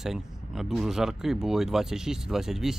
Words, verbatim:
День дуже жаркий, було і двадцять шість, і двадцять вісім.